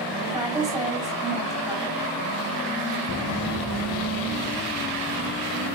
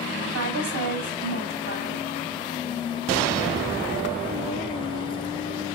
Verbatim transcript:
Fragile cells